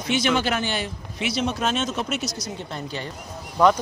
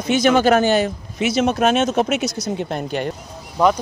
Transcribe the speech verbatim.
Fees जमा कराने आए हो, फीस जमा कराने हो तो कपड़े किस किस्म के पहन के आए हो? बात